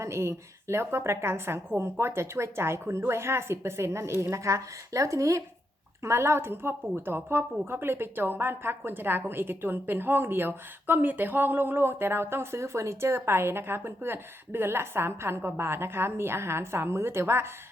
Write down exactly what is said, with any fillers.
นั่นเองแล้วก็ประกันสังคมก็จะช่วยจ่ายคุณด้วย ห้าสิบเปอร์เซ็นต์ นั่นเองนะคะแล้วทีนี้มาเล่าถึงพ่อปู่ต่อพ่อปู่เขาก็เลยไปจองบ้านพักคนชราของเอกชนเป็นห้องเดียวก็มีแต่ห้องโล่งๆแต่เราต้องซื้อเฟอร์นิเจอร์ไปนะคะเพื่อนๆเดือนละ สามพัน กว่าบาทนะคะมีอาหารสามมื้อแต่ว่า